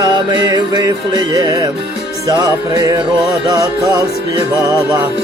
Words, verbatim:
Вифлеєм, вся природа там співала.